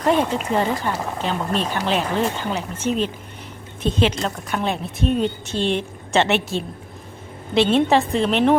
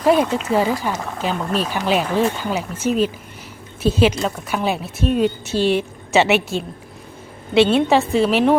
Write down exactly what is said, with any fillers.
เคยเห็ดเถื่อด้วยค่ะแกงบะหมี่ครั้งแรกเลยครั้งแรกในชีวิตที่เห็ดแล้วก็ครั้งแรกในชีวิตที่จะได้กินได้ยินแต่ซื้อเมนู